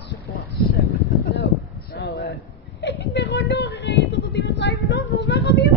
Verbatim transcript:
Zo. Nou, uh, ik ben gewoon doorgereden totdat iemand zei van dan, volgens mij gaat hij